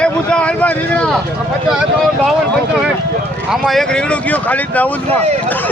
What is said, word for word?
આમાં એક રીંગણું ગયો ખાલી દાઉદમાં